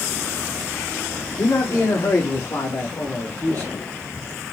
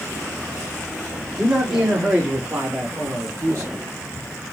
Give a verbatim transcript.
Do not be in a hurry to reply by a formal refusal.